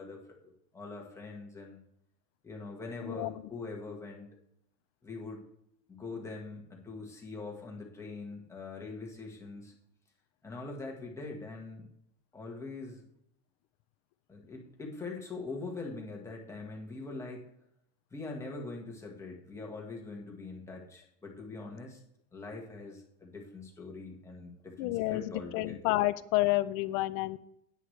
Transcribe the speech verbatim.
other fr- all our friends, and you know, whenever whoever went, we would go them to see off on the train, uh, railway stations, and all of that we did. And always uh, it, it felt so overwhelming at that time, and we were like, we are never going to separate, we are always going to be in touch. But to be honest, life has a different story and different Yes, script different altogether. parts for everyone, and